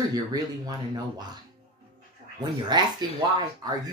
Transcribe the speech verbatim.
You really want to know why? When you're asking why, are you